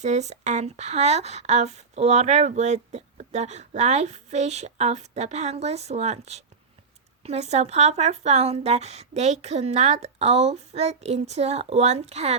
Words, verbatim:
and pile of water with the live fish of the penguins' lunch. Mister Popper found that they could not all fit into one cab